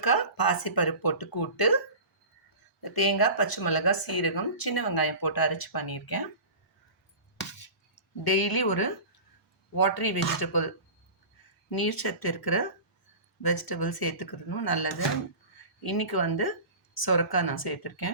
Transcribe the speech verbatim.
பாசிப்பருப்பு போட்டு கூட்டு, தேங்காய், பச்சை மிளகாய், சீரகம், சின்ன வெங்காயம் போட்டு அரைச்சி பண்ணியிருக்கேன். டெய்லி ஒரு வாட்டரி வெஜிடபிள், நீர் சத்து இருக்கிற வெஜிடபிள் சேர்த்துக்கிறதும் நல்லது. இன்றைக்கி வந்து சொரக்காய் நான் சேர்த்துருக்கேன்.